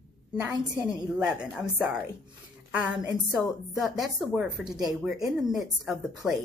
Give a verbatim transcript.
nine, ten, and eleven. I'm sorry. Um, and so the, that's the word for today. We're in the midst of the plague.